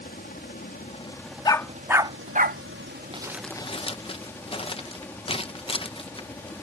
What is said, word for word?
(no speech)